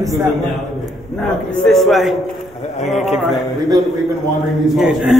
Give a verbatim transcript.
It's that way. No, it's this way. I think I keep going. We've been we've been wandering these halls.